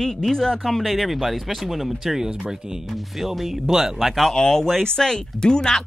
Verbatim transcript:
These accommodate everybody, especially when the materials break in, you feel me? But like I always say, do not